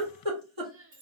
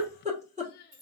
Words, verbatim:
(no speech)